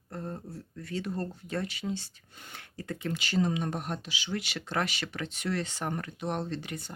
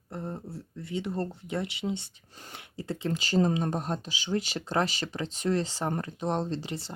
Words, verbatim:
відгук, вдячність. І таким чином набагато швидше, краще працює сам ритуал відрізання.